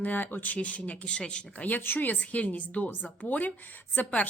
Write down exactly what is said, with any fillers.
не очищення кишечника. Якщо є схильність до запорів, це перше.